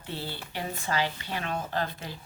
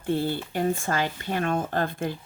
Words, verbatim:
the inside panel of the